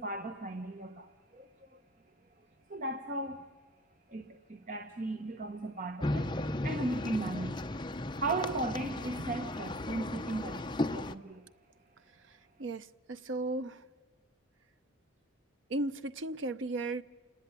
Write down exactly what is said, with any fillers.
part of finding your path. So that's how it, it actually becomes a part of it, and we can manage it. How important is self-trust when setting careers? Yes, so in switching career,